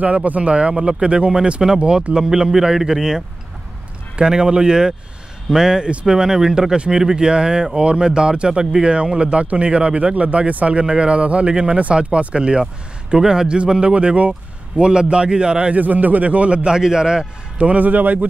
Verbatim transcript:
ज़्यादा पसंद आया। मतलब कि देखो मैंने इस पर ना बहुत लंबी लंबी राइड करी है। कहने का मतलब ये है, मैं इस पर मैंने विंटर कश्मीर भी किया है और मैं दारचा तक भी गया हूँ। लद्दाख तो नहीं करा अभी तक, लद्दाख इस साल करने का इरादा था, लेकिन मैंने साच पास कर लिया। क्योंकि जिस बंदे को देखो वो लद्दाख ही जा रहा है, जिस बंदे को देखो वो लद्दाख ही जा रहा है, तो मैंने सोचा भाई कुछ